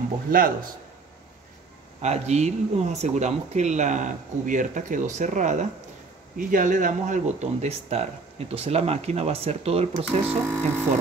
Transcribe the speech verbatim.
ambos lados. Allí nos aseguramos que la cubierta quedó cerrada y ya le damos al botón de Start. Entonces la máquina va a hacer todo el proceso en forma